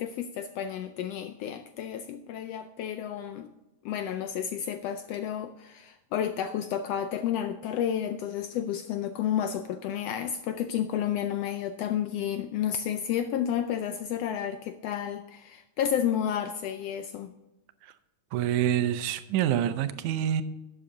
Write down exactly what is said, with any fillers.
te fuiste a España, no tenía idea que te ibas a ir para allá, pero bueno, no sé si sepas, pero ahorita justo acabo de terminar mi carrera, entonces estoy buscando como más oportunidades, porque aquí en Colombia no me ha ido tan bien. No sé si de pronto me puedes asesorar a ver qué tal, pues es mudarse y eso. Pues mira, la verdad que